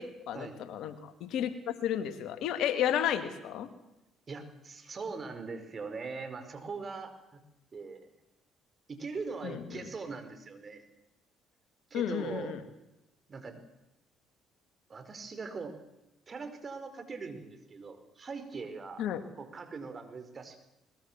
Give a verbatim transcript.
え、あ、だったらなんかいける気がするんですが、いやえ、やらないんですか？いや、そうなんですよね。まあ、そこがあって、いけるのはうんういけそうん。なんですよね。けうんうんうんど、うん。なんか、私がこう、キャラクターは描けるんですけど、背景がはい。こう描くのが難しく